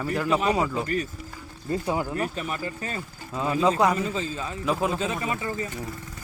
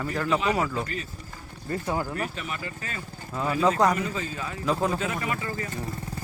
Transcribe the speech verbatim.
आम्ही त्याला नको म्हटलो. बीस टमाटर ना टमाटर थे हाँ नको नको नको टमाटर हो गया.